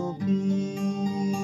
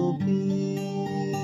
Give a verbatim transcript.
भी